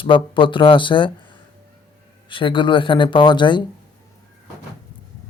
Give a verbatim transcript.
আসবাবপত্র আছে সেগুলো এখানে পাওয়া যায়।